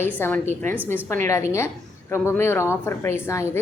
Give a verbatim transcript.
Five seventy friends, miss பண்ணிடாதீங்க. ரொம்பவுமே ஒரு ஆஃபர் ப்ரைஸ் தான் இது.